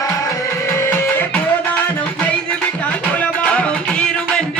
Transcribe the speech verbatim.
கோதானம் செய்து விட்டால் குலபாவம் தீரும் என்று